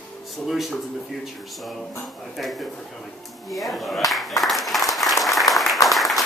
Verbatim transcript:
solutions in the future. So I thank them for coming. Yeah. All right.